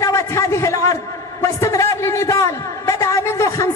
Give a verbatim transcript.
وهذه الأرض واستمرار لنضال بدأ منذ خمسين